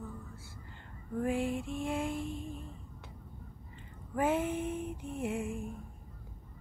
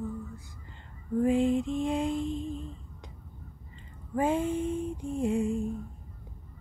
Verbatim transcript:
Radiate, radiate.